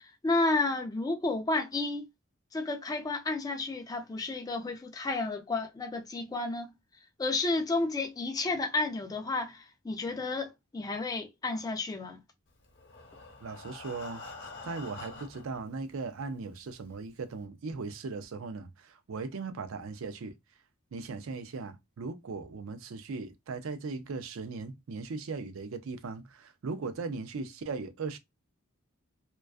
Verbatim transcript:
那如果万一这个开关按下去，它不是一个恢复太阳的关那个机关呢，而是终结一切的按钮的话，你觉得你还会按下去吗？老实说，在我还不知道那个按钮是什么一个东一回事的时候呢，我一定会把它按下去。你想象一下，如果我们持续待在这一个十年连续下雨的一个地方，如果再连续下雨二十